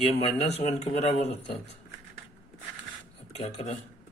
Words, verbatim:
ये minus one के बराबर होता था। अब क्या करें?